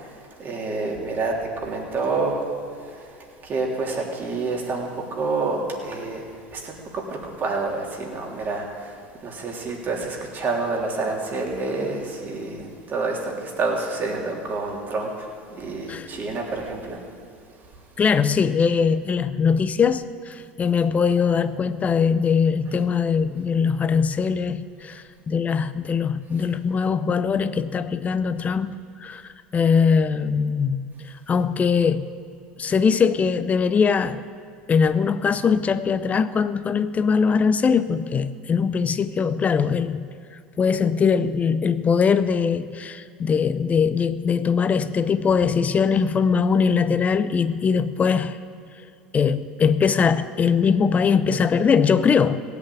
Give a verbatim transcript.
Eh, mira, te comento que pues aquí está un poco, eh, estoy un poco preocupado, así, ¿no? Mira, no sé si tú has escuchado de los aranceles y todo esto que ha estado sucediendo con Trump y China, por ejemplo. Claro, sí, eh, en las noticias eh, me he podido dar cuenta de- del tema de, de los aranceles, de, las, de, los, de los nuevos valores que está aplicando Trump. Eh, Aunque se dice que debería en algunos casos echar pie atrás con, con el tema de los aranceles, porque en un principio, claro, él puede sentir el, el- el poder de, de- de- de tomar este tipo de decisiones en forma unilateral y, y después eh, empieza, el mismo país empieza a perder, yo creo.